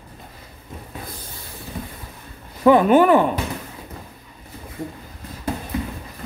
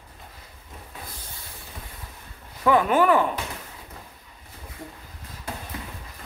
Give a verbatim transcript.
さあ、ノーノー